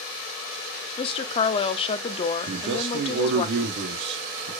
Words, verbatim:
Mister Carlyle shut the door and then looked at his wife.